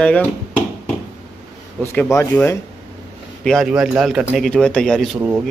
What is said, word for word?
जाएगा। उसके बाद जो है प्याज व्याज लाल करने की जो है तैयारी शुरू होगी।